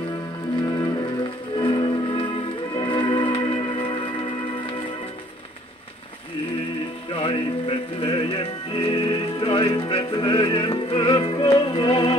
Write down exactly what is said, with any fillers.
Dzisiaj w Betlejem, dzisiaj w Betlejem,